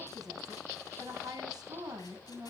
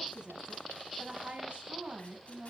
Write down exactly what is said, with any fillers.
Para higher score, you know.